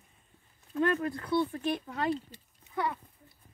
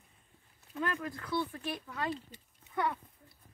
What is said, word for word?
Remember to close the gate behind you.